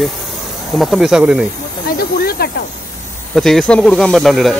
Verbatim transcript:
ഇത് മൊത്തം പീസാക്കൂലേ? ഇത് ഫുൾ കട്ടാവും. ചേസ് നമുക്ക് കൊടുക്കാൻ പറ്റില്ല വണ്ടിയുടെ.